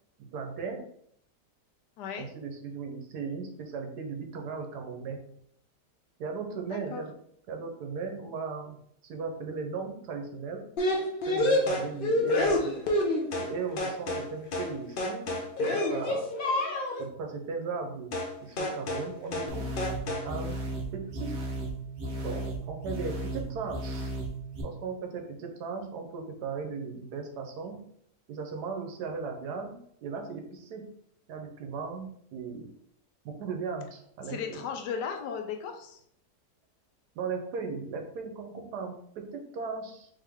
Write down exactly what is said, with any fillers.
plantain, Ouais, ainsi de suite. Oui, c'est une spécialité du littoral camerounais. Il y a d'autres mets, d'accord. il y a d'autres mets, on va souvent appeler les noms traditionnels. Et on sent certaines feuilles ici, par certains arbres ici au Cameroun, on les coupe en petits. On fait des petites tranches. Lorsqu'on fait ces petites tranches, on peut préparer de diverses façons. Et ça se mange aussi avec la viande. Et là, c'est épicé. Il y a du piment et beaucoup de viande. C'est les tranches de l'arbre d'écorce? Non, les feuilles. Les feuilles qu'on coupe en petites tranches